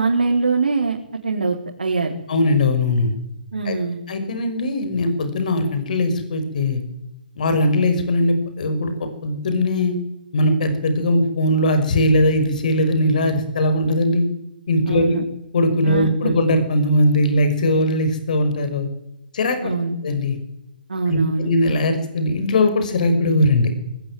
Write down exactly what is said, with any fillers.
ఆన్‌లైన్‌లోనే అటెండ్ అవుత్ అయ్యారు. అవునండి. అవునవును. అయి హ్మ్. అయితేనండి నేను పొద్దున్న ఆరు గంటలకు లేసిపోతే ఆరు గంటలకు లేసిపోయానండి. ఇప్పుడు కొ పొద్దున్నే మనం పెద్ద పెద్దగా ఫోన్‌లో అది చేయలేదా, ఇది చేయలేదని ఇలా అరిస్తే ఎలాగుంటదండి? ఇంట్లోని అవును. ఆ! పడుకునేవాళ్ళు పడుకుంటారు కొంతమంది. లెగిసేవాళ్ళు లెగిస్తూ ఉంటారు. చిరాకు అవును. పడిపోతదండి. అందుకే అవునవును. నేను ఇలా అరిస్తేని ఇంట్లో వాళ్ళు కూడా చిరాకు పడేవారండి.